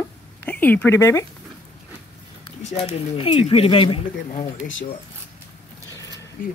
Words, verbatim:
Hey, pretty baby. You see, I've been doing hey, pretty baby. Look at my home. They short. Yeah.